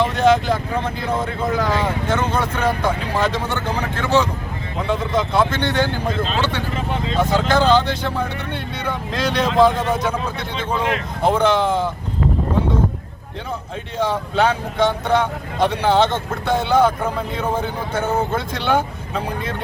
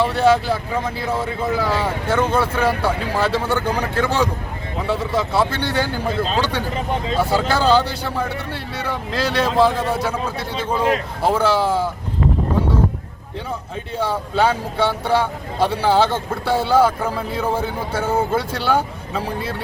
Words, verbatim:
ಯಾವುದೇ ಆಗಲಿ ಅಕ್ರಮ ನೀರಾವರಿಗಳ ತೆರವುಗೊಳಿಸ್ರಿ ಅಂತ ನಿಮ್ಮ ಮಾಧ್ಯಮದವ್ರ ಗಮನಕ್ಕೆ ಇರ್ಬೋದು. ಒಂದು ಅದ್ರದ್ದು ಕಾಪಿನೂ ಇದೆ, ನಿಮಗೆ ಕೊಡ್ತೀನಿ. ಆ ಸರ್ಕಾರ ಆದೇಶ ಮಾಡಿದ್ರೆ ಇಲ್ಲಿರೋ ಮೇಲೆ ಭಾಗದ ಜನಪ್ರತಿನಿಧಿಗಳು ಅವರ ಒಂದು ಏನೋ ಐಡಿಯಾ ಪ್ಲಾನ್ ಮುಖಾಂತರ ಅದನ್ನ ಆಗೋಕೆ ಬಿಡ್ತಾ ಇಲ್ಲ. ಅಕ್ರಮ ನೀರಾವರಿನೂ ತೆರವುಗೊಳಿಸಿಲ್ಲ. ನಮಗೆ ನೀರು